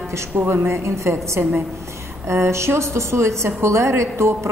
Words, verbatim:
кишковими інфекціями. Що стосується холери, то